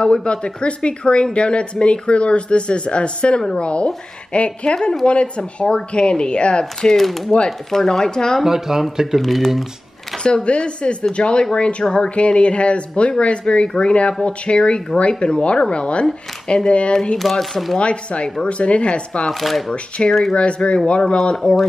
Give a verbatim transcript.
Uh, we bought the Krispy Kreme Donuts mini crullers. This is a cinnamon roll. And Kevin wanted some hard candy uh, to, what, for nighttime? Nighttime, take to meetings. So this is the Jolly Rancher hard candy. It has blue raspberry, green apple, cherry, grape, and watermelon. And then he bought some Lifesavers, and it has five flavors. Cherry, raspberry, watermelon, orange,